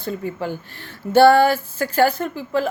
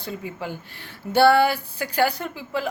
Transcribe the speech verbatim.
successful people. The successful people